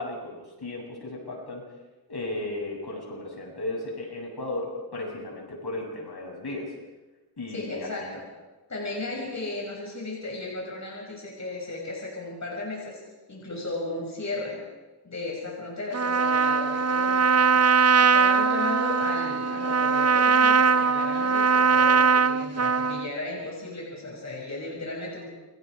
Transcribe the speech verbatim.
y con los tiempos que se pactan eh, con los comerciantes e- en Ecuador, precisamente por el tema de las vías. Sí, Y aquí, exacto. También hay, eh, no sé si viste, yo encontré una noticia que decía que hace como un par de meses incluso hubo un cierre de esta frontera, esta aceleradora de Colombia, que estaba retomando al, a la frontera con México, que estaba en verano, listo, poder entrar, porque ya era imposible cruzarse ahí, ya li- literalmente